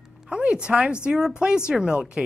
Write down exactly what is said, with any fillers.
How many times do you replace your milk case?